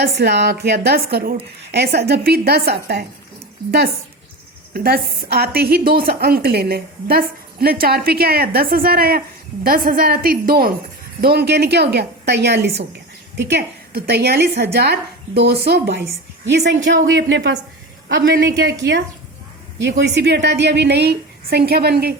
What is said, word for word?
दस लाख या दस करोड़, ऐसा जब भी दस आता है, दस दस आते ही दो अंक लेने, दस अपने चार पे क्या आया, दस हजार आया, दस हजार आते ही दो अंक, दो अंक यानी क्या हो गया, तैयालीस हो गया। ठीक है, तो तैयालीस हजार दो सौ बाईस ये संख्या हो गई अपने पास। अब मैंने क्या किया, ये कोई सी भी हटा दिया, अभी नई संख्या बन गई।